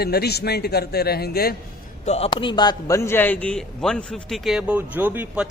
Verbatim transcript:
Nourishment करते रहेंगे तो अपनी बात बन जाएगी। एक सौ पचास के अबव जो भी